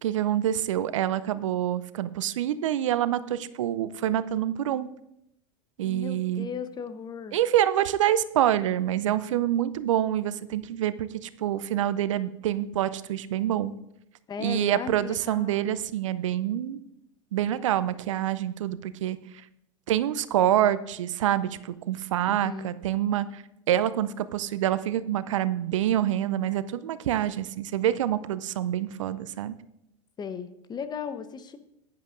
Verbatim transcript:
Que que aconteceu? Ela acabou ficando possuída e ela matou, tipo, foi matando um por um. Meu E, Deus, que horror. enfim, eu não vou te dar spoiler, mas é um filme muito bom e você tem que ver porque, tipo, o final dele é, tem um plot twist bem bom. E Sério? a Ai, produção dele, assim, é bem, bem legal, maquiagem, tudo, porque tem uns cortes, sabe? Tipo, com faca, uhum. tem uma. Ela, quando fica possuída, ela fica com uma cara bem horrenda, mas é tudo maquiagem, assim. Você vê que é uma produção bem foda, sabe? Sei. Que legal, vou assistir.